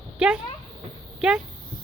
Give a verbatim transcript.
Gel. Gel.